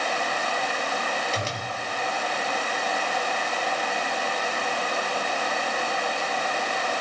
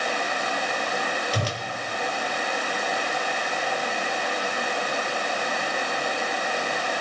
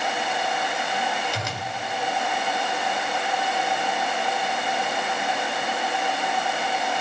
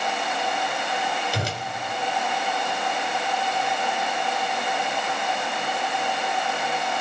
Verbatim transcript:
(no speech)